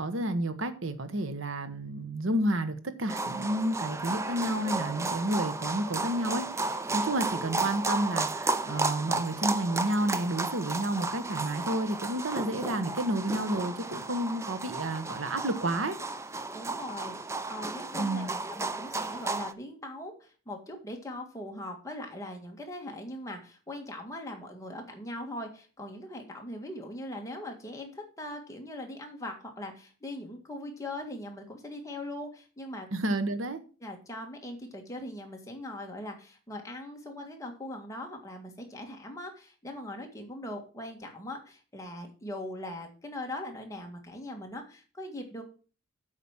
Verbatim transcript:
Có rất là nhiều cách để có thể là dung hòa được tất cả những cái thứ khác nhau, hay là những cái người có nhu cầu khác nhau ấy. Nói chung là chỉ cần quan tâm là uh, mọi người chân thành với nhau này, đối xử với nhau một cách thoải mái thôi thì cũng rất là dễ dàng để kết nối với nhau rồi, chứ cũng không có bị uh, gọi là áp lực quá ấy. Đúng rồi, ờ, cái Ừ. này mình cũng sẽ gọi là biến tấu một chút để cho phù hợp với lại là những cái thế hệ, nhưng mà quan trọng á là mọi người ở cạnh nhau thôi. Còn những cái hoạt động thì ví dụ như là nếu mà trẻ em thích, ơ, kiểu như là, đi ăn vặt hoặc là đi những khu vui chơi thì nhà mình cũng sẽ đi theo luôn. Nhưng mà Ờ, được đấy. là cho mấy em chơi trò chơi thì nhà mình sẽ ngồi, gọi là, ngồi ăn xung quanh cái gần khu gần đó, hoặc là mình sẽ trải thảm á, để mà ngồi nói chuyện cũng được. Quan trọng á là dù là cái nơi đó là nơi nào mà cả nhà mình á có dịp được